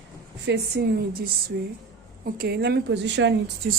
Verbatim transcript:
facing me this way. Okay, let me position it this